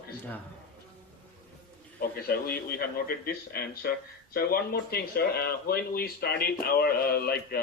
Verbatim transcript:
Yeah. Okay, sir. We we have noted this, and sir, sir, one more thing, sir. Uh, when we started our uh, like. Uh,